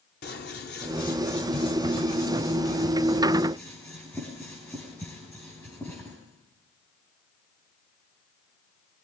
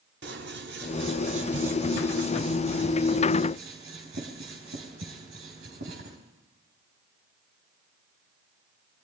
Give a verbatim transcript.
(no speech)